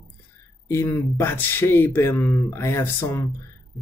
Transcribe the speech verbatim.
in bad shape and I have some